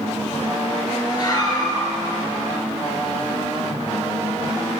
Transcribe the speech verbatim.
(no speech)